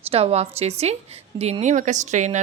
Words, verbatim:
stove off చేసి దీన్ని ఒక స్ట్రైనర్